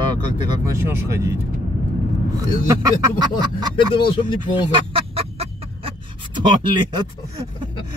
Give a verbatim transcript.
А как ты как начнешь ходить? Я думал, чтобы не ползать. В туалет.